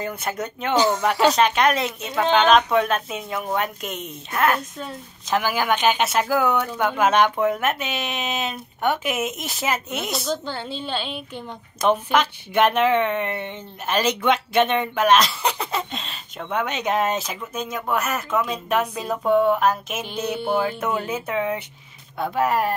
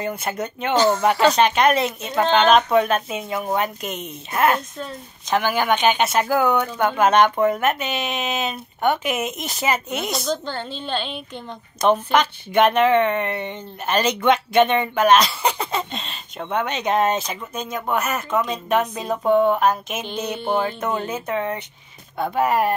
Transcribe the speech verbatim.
yung sagot nyo. Baka sakaling ipaparapol natin yung one K. Ha? Sa mga makakasagot, paparapol natin. Okay, isyat is... Sagot pa na nila eh. Kay mag Compact Gunner. Aligwak Gunner pala. So, bye-bye guys. Sagutin nyo po ha. Comment down below po ang candy for two liters. Bye-bye.